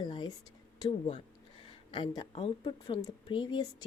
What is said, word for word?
to one, and the output from the previous